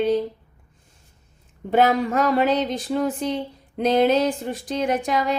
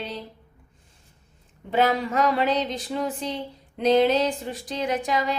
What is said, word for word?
ब्राह्मा म्हणे विष्णूसी नेणे सृष्टी रचावया